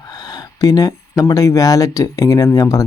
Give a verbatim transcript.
പിന്നെ നമ്മുടെ ഈ വാലറ്റ് എങ്ങനെയാണെന്ന് ഞാൻ പറഞ്ഞു